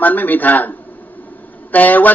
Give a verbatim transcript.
มันไม่มีทางแต่วัน